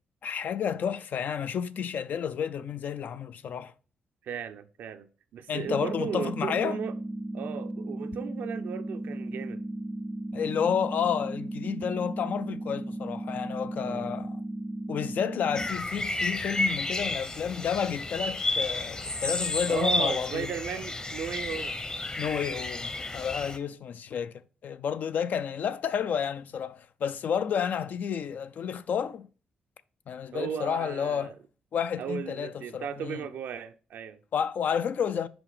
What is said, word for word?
حاجة تحفة يعني، ما شفتش أداء سبايدر مان زي اللي عمله بصراحة. فعلا فعلا، بس أنت برضه برضه متفق توم معايا؟ توم اه وتوم هولاند برضه كان جامد. اللي هو اه الجديد ده اللي هو بتاع مارفل كويس بصراحة يعني، هو ك اه وبالذات لا في في في فيلم كده من الأفلام دمج التلات التلاتة سبايدر مان مع اه بعضيهم. سبايدر مان نو واي هوم. نو واي هوم. انا دي اسمه مش فاكر برضه، ده كان لفتة حلوة يعني بصراحة. بس برضه يعني هتيجي تقول لي اختار، يعني بالنسبة لي هو بصراحة اللي هو آه، واحد اتنين اول تلاتة بصراحة. بتاع توبي مم. ماجواير، ايوه. وع- وعلى فكرة